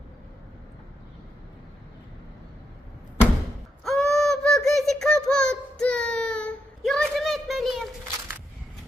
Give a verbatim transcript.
Aa, bagajı kapattı. Yardım etmeliyim.